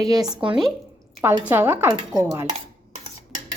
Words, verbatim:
వేసుకొని పల్చగా కలుపుకోవాలి.